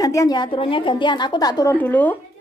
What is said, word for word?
Gantian ya, turunnya gantian. Aku tak turun dulu.